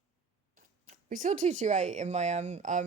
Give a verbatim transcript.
We saw two two eight in my um um